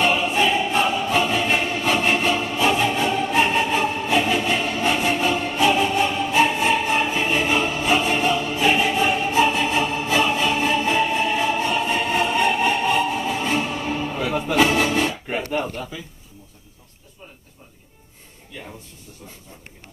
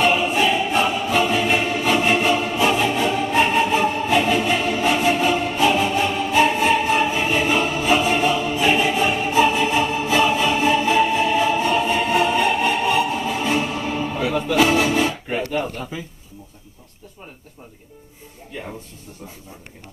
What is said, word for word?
Great. That'll do. Happy? One more second. Let's run it. Let's run it again. Yeah, let's just let's run it again.